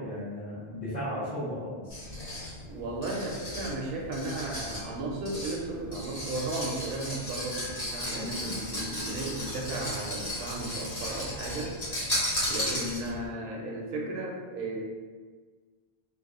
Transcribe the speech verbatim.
دفاع صوبه خالص. والله الاساسا انا شايفها انها عناصر تقدر عناصر وراها مسؤوليه مختلطه يعني بتدافع على دفاع متوفره او حاجه، لكن الفكره